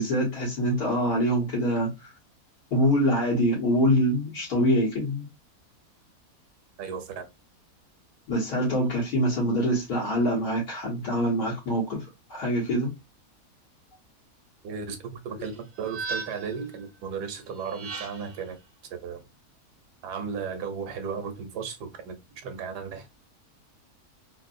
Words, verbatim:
بالذات تحس إن أنت آه عليهم كده قبول عادي، قبول مش طبيعي كده. ايوه فعلا. بس هل طب كان في مثلا مدرس لأ علق معاك، حد عمل معاك موقف حاجة كده؟ يعني لسه كنت بكلمك في الاول في ثالثه اعدادي، كانت مدرسه العربي بتاعنا كانت آه، عامله جو حلو قوي في الفصل، وكانت مشجعانا ان احنا